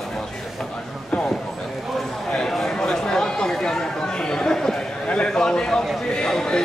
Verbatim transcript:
Joo.